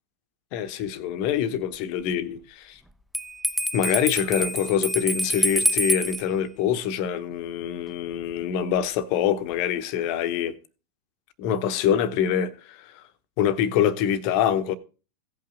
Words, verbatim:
Eh sì, secondo me io ti consiglio di magari cercare un qualcosa per inserirti all'interno del posto, cioè, mm, ma basta poco, magari se hai una passione, aprire una piccola attività, un qualcosa